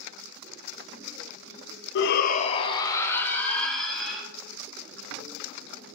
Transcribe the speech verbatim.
(no speech)